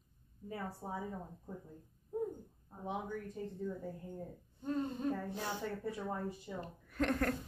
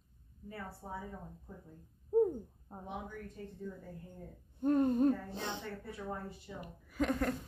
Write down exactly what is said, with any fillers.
Now slide it on quickly. Woo. The longer you take to do it, they hate it. Okay, now take a picture while you chill.